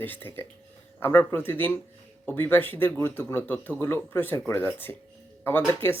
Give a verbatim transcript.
দেশ থেকে আমরা প্রতিদিন অভিবাসীদের গুরুত্বপূর্ণ তথ্যগুলো প্রচার করে যাচ্ছি। আমাদেরকে